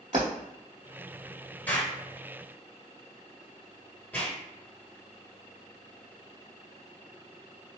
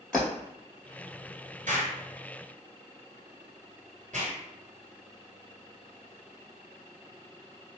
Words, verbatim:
(no speech)